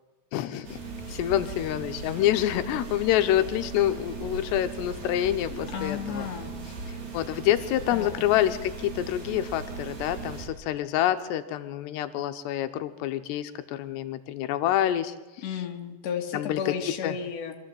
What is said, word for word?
Семен Семенович, а мне же, у меня же отлично у- улучшается настроение после этого. Ага. Вот, в детстве там закрывались какие-то другие факторы, да, там социализация, там у меня была своя группа людей, с которыми мы тренировались, М, то есть там это были было еще какие-то и